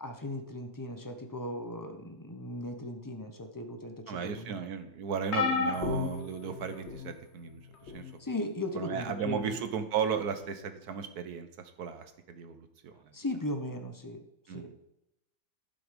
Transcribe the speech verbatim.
a fine trentina, cioè tipo, mhmm, nei trentini, cioè tipo Vabbè io trentacinque sì, no, io io guarda io ne ho devo devo fare ventisette, quindi in un certo senso, Sì, io secondo tipo me abbiamo trentatré. vissuto un po' lo la stessa, diciamo, esperienza scolastica di evoluzione, Sì, diciamo. più o meno sì, sì. Mh.